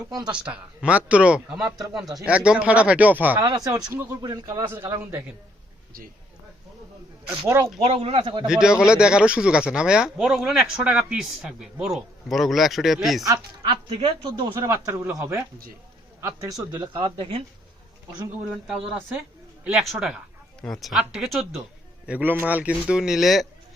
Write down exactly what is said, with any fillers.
পঞ্চাশ টাকা মাত্র মাত্র পঞ্চাশ একদম ফাটাফাটি অফার কালার আছে অসংখ্য করবেন কালার আছে কালারগুলো দেখেন জি বড় বড়গুলো না আছে কয়টা ভিডিও কলে দেখারও সুযোগ আছে না ভাইয়া বড়গুলো একশো টাকা পিস থাকবে বড় বড়গুলো একশো টাকা পিস আট থেকে চৌদ্দ বছরের বাচ্চাগুলো হবে জি আট থেকে চৌদ্দ এর কালার দেখেন অসংখ্য পরিমাণ ট্রাউজার আছে এলে একশো টাকা আচ্ছা আট থেকে চৌদ্দ এগুলো মাল কিন্তু নিলে